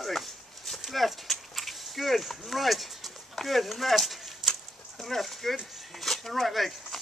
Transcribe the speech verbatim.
Left, good, right, good, left, and left, good, and right leg.